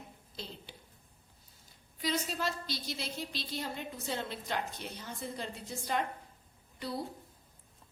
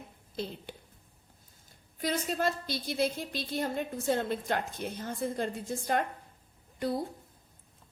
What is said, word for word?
Eight. फिर उसके बाद पी की देखिए, पी की हमने टू से नंबरिंग स्टार्ट किया, यहां से कर दीजिए स्टार्ट, टू